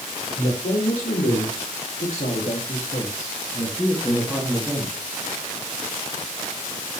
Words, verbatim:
And the flavors you lose fix all the best mistakes, and the fear for the final event.